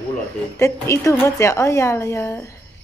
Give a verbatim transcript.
Tapi itu mah ya, oh ya lah ya.